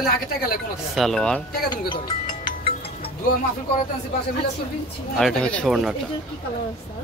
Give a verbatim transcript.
সালোয়ার আর এটা হচ্ছে ওড়নাটা।